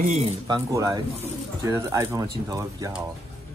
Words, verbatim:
翻过来，觉得是 iPhone 的镜头会比较好。